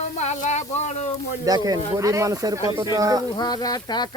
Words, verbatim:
দেখেন গরিব মানুষের কতটা